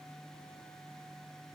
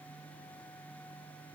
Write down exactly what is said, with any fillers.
(no speech)